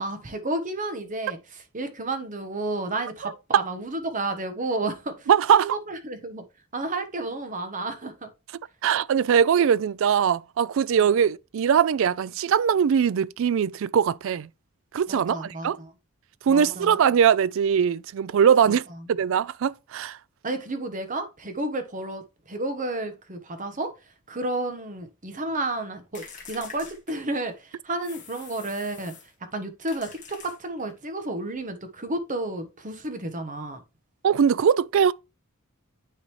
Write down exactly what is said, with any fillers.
아, 백억이면 이제 일 그만두고 나 이제 바빠. 나 우주도 가야 되고 한국 가야 되고 아, 할 게 너무 많아. 아니 백억이면 진짜 아 굳이 여기 일하는 게 약간 시간 낭비 느낌이 들 것 같아. 그렇지 않아? 맞아, 아닌가? 맞아, 돈을 쓰러 맞아, 다녀야 되지. 지금 벌러 다녀야 맞아. 되나? 아니, 그리고 내가 백억을 벌어, 백억을 그 받아서 그런 이상한, 뭐, 이상 뻘짓들을 하는 그런 거를 약간 유튜브나 틱톡 같은 거에 찍어서 올리면 또 그것도 부수입이 되잖아. 어 근데 그것도 꽤